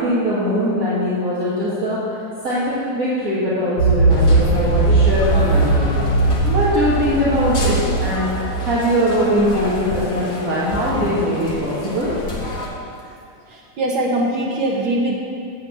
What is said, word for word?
think the moon landing wasn't just a scientific victory but also a message about the shared humanity. What do you think about it? And have you ever been really fascinated by how they made it possible? Yes, I completely agree with